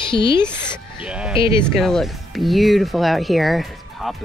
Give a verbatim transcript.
piece. Yeah, it is going to look beautiful out here.